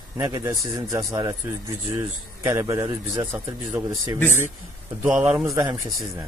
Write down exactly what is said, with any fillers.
Nə qədər sizin cəsarətiniz, gücünüz, qələbələriniz bizə çatır, biz də o qədər sevinirik. Dualarımız da həmişə sizlə.